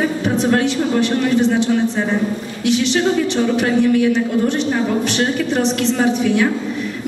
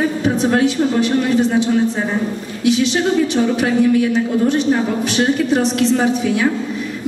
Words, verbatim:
Pracowaliśmy, by osiągnąć wyznaczone cele. Dzisiejszego wieczoru pragniemy jednak odłożyć na bok wszelkie troski i zmartwienia,